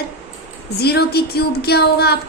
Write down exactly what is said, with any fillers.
zero की cube क्या होगा आपका